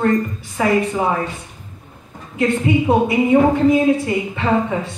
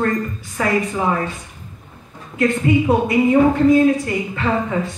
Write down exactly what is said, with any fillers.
Group saves lives, gives people in your community purpose.